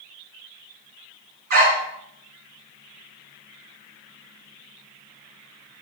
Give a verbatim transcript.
(no speech)